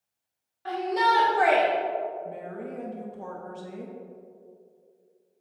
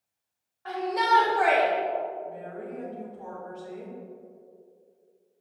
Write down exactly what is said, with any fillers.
I'm not afraid. Mary, and you, Parker Z?